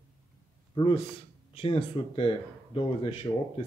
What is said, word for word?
plus cinci sute douăzeci și opt